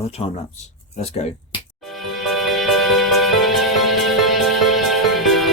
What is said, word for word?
time lapse. Let's go.